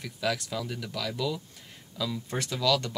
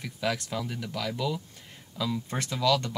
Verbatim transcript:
facts found in the Bible. Um, first of all, the